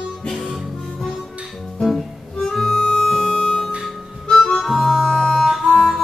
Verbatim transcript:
(no speech)